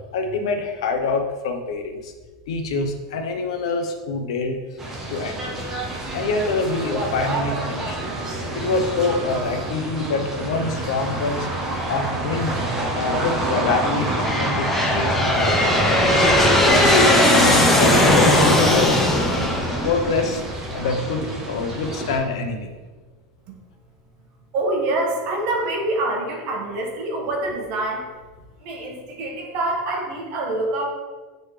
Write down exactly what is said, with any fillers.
ultimate hideout from parents, teachers, and anyone else who dared to enter. And here we are finally finished. It was so uh, active that one strong force of wind started to rapidly expanding fortress that could uh, withstand anything. Oh yes, and the way we argued endlessly over the design, me instigating that I need a lookup